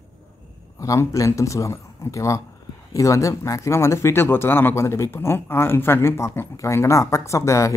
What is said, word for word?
Rump லென்த்துன்னு சொல்லுவாங்க. ஓகேவா, இது வந்து மேக்ஸிமம் வந்து ஃபீட்டல் க்ரோத்தை தான் நமக்கு வந்து டிபெக்ட் பண்ணும். ஆனால் இன்ஃபேண்ட்லையும் பார்க்கணும். ஓகேவா, எங்கன்னா அப்பெக்ஸ் ஆஃப் த